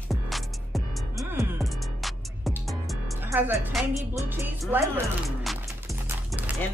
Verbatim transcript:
Mmm. It has a tangy blue cheese flavor. Mm.